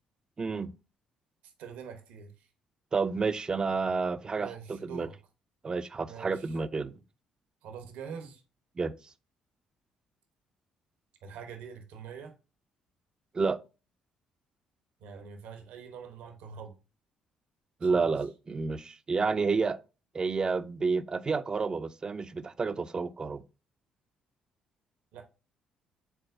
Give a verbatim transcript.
امم. تستخدمها كتير. طب ماشي، انا في حاجه حاططها في ماشي دورك. دماغي. ماشي، حاطط حاجه في ماشي. دماغي، يلا. خلاص جاهز. جاهز. الحاجة دي إلكترونية؟ لا. يعني ما فيهاش أي نوع من أنواع الكهرباء لا لا لا، خالص؟ مش يعني هي هي بيبقى فيها كهرباء، بس هي مش بتحتاج توصلها بالكهرباء. لا.